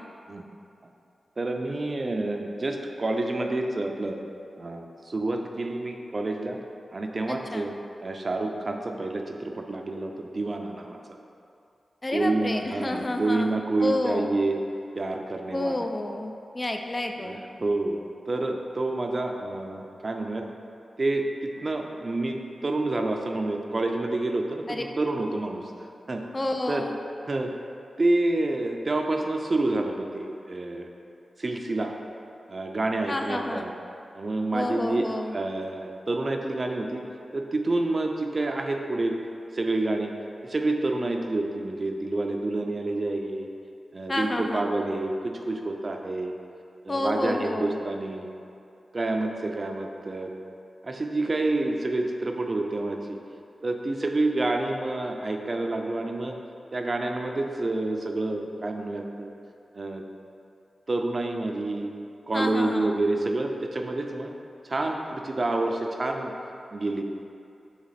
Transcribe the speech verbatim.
हं. तर मी अ, जस्ट कॉलेजमध्येच आपलं अ, सुरुवात केली मी कॉलेजला आणि तेव्हाच अच्छा. अ, शाहरुख खानचा पहिला चित्रपट लागलेला होता दिवाना नावाचा. अरे कोई बापरे! ना हां, हां, हां, कोई ना हां. कोई हो. चाहिये प्यार करने हो, वाला. हो. मी ऐकलाय अ, तो. हो. तर तो माझा अ, काय म्हणूयात ते तिथनं मी तरुण झालो असं म्हणूयात. कॉलेजमध्ये गेलो होतो ना, तर अरे मग तरुण होतो माणूस. हं. तर हो. हं. ते तेव्हापासून सुरू झालं मग ते अ, सिलसिला अ, गाणी हां, हां, हां. ऐकण्याचा. मग हो, माझी हो, जी हो. अ, तरुणाईतली गाणी होती, तर तिथून मग जी काही आहेत पुढे सगळी गाणी, ती सगळी तरुणाईतली होती. म्हणजे दिलवाले दुल्हनिया ले जाएंगे, अ, हां, दिल हां, तो हां. पागल है, कुछ कुछ होता है, अ, हो, राजा हो, हो. हिंदुस्तानी, कयामत से कयामत तक, अशी जी काही सगळे चित्रपट होते तेव्हाची, तर ती सगळी गाणी मग ऐकायला लागलो आणि मग त्या गाण्यांमध्येच अ, सगळं काय म्हणूयात अ, तरुणाई माझी, हां, हां, कॉलेज हां. वगैरे सगळं त्याच्यामध्येच मग छान पुढची दहा वर्ष छान गेली.